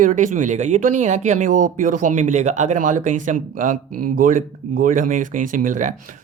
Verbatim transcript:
Purities भी मिलेगा। ये तो नहीं है ना कि हमें वो प्योर फॉर्म में मिलेगा। अगर मान लो कहीं से हम गोल्ड गोल्ड हमें कहीं से मिल रहा है